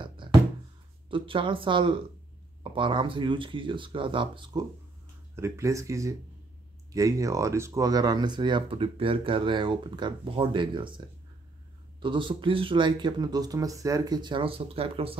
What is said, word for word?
जाता है। तो चार साल आप आराम से यूज कीजिए, उसके बाद आप इसको रिप्लेस कीजिए, यही है। और इसको अगर आने से आप रिपेयर कर रहे हैं ओपन कर, बहुत डेंजरस है। तो दोस्तों प्लीज़ लाइक किए, अपने दोस्तों में शेयर किए, चैनल सब्सक्राइब करो।